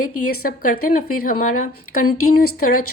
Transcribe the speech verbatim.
कि ये सब करते ना फिर हमारा कंटिन्यू इस तरह